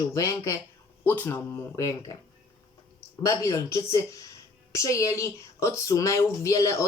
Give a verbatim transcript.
w rękę, utną mu rękę. Babilończycy przejęli od Sumerów wiele